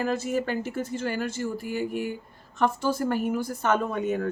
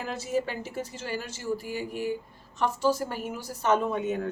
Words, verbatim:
energy है, pentacles की जो एनर्जी होती है ये हफ्तों से, महीनों से, सालों वाली एनर्जी